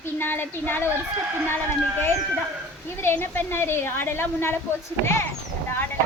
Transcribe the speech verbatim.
பின்னால பின்னால ஒரு ஸ்டெப் பின்னால வந்துட்டே இருக்குதான். இவர் என்ன பண்ணாரு, ஆடெல்லாம் முன்னால போச்சுல்ல, அந்த ஆடெல்லாம்